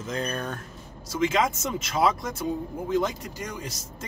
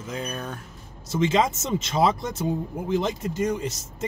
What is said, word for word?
There. So we got some chocolates, and what we like to do is stick